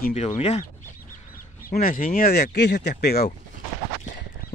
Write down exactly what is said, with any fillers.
pero mirá, una señal de aquella te has pegado.